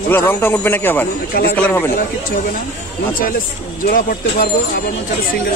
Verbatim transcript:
এগুলো রং টং উঠবে নাকি আবার? ডিসকালার হবে না? কিছু হবে না। মন চাইলে জোড়া পড়তে পারবো, আবার মন চাইলে সিঙ্গেল